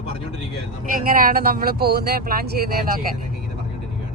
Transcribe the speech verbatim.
എങ്ങനെയാണ് നമ്മൾ പോകുന്നത്, പ്ലാൻ ചെയ്യുന്നതെന്നൊക്കെ.